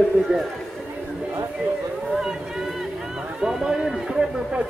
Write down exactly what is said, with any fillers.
По моим скромным